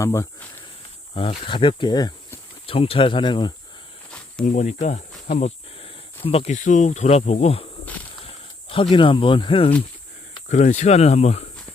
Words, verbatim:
한번 아, 가볍게 정찰 산행을 온 거니까 한번 한 바퀴 쑥 돌아보고 확인을 한번 하는 그런 시간을 한번